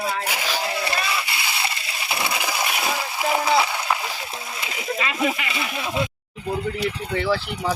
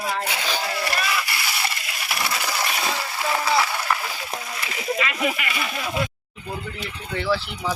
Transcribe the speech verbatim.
बोरगडी येथील रहिवासी